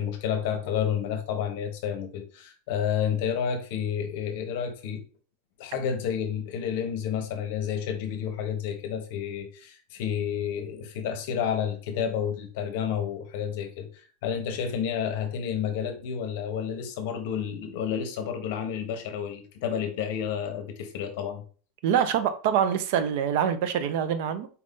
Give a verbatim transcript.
المشكلة بتاعة تغيُّر المناخ طبعًا إن هي تساهم وكده. آآ أنت إيه رأيك في إيه إيه رأيك في حاجات زي الLLMs مثلًا اللي هي زي ChatGPT وحاجات زي كده في في في تأثيرها على الكتابة والترجمة وحاجات زي كده؟ هل أنت شايف إن هي هتنقل المجالات دي والّا والّا لسه برضه ال والّا لسه برضه العامل البشري والكتابة الإبداعية بتفرق طبعًا؟ لأ شب طبعًا لسه ال العامل البشري لا غنى عنه،